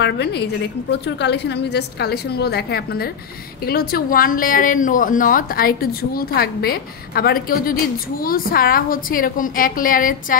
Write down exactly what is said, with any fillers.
পারবেন। এই যে দেখুন প্রচুর কালেকশন, আমি জাস্ট কালেকশনগুলো দেখাই আপনাদের। এগুলো হচ্ছে ওয়ান লেয়ারের নথ আর একটু ঝুল থাকবে, আবার কেউ যদি ঝুল ছাড়া হচ্ছে এরকম এক লেয়ারের চাই